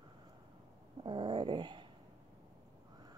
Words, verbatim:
Alrighty.